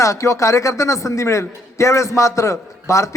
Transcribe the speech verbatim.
किंवा कार्यकर्त्यांना संधी मिळेल त्यावेळेस मात्र भारतीय